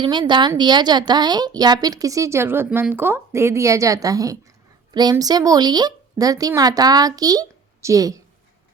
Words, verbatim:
में दान दिया जाता है या फिर किसी ज़रूरतमंद को दे दिया जाता है। प्रेम से बोलिए धरती माता की जय।